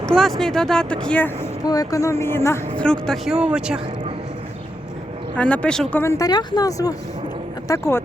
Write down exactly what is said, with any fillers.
Класний додаток є по економії на фруктах і овочах. Напишу в коментарях назву. Так от,